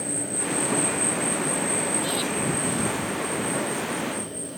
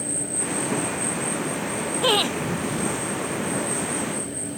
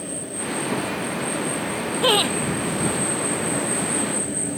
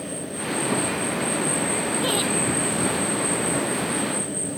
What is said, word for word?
(no speech)